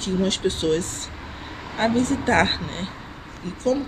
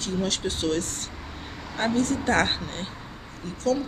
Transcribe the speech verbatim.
umas pessoas a visitar, né? E como